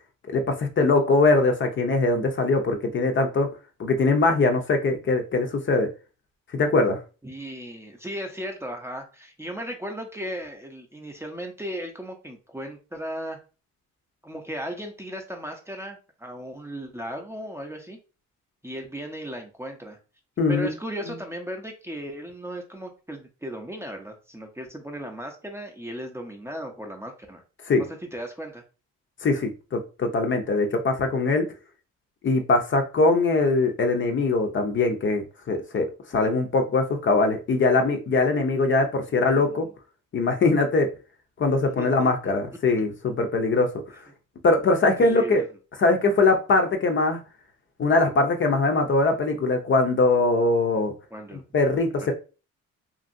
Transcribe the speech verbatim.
¿Qué le pasa a este loco verde? O sea, ¿quién es? ¿De dónde salió? ¿Por qué tiene tanto? Porque tiene magia, no sé qué, qué, qué le sucede. ¿Sí te acuerdas? Y sí, es cierto, ajá. Y yo me recuerdo que el- inicialmente él como que encuentra, como que alguien tira esta máscara a un lago o algo así, y él viene y la encuentra. Pero es Ujú. curioso también ver de que él no es como que el que domina, ¿verdad? Sino que él se pone la máscara y él es dominado por la máscara. No sé Sí, si te das cuenta. sí, sí, to- totalmente. De hecho, pasa con él y pasa con el, el enemigo también, que se, se salen un poco de sus cabales. Y ya el, ami- ya el enemigo ya de por sí era loco. Imagínate cuando se pone la máscara. Sí, súper peligroso. Pero, pero ¿sabes qué es lo Sí, que, sabes qué fue la parte que más, una de las partes que más me mató de la película? Cuando el cuando... perrito se,